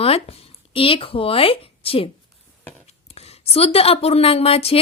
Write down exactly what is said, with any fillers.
એક હોય છે. શુદ્ધ અપૂર્ણાંકમાં છેદ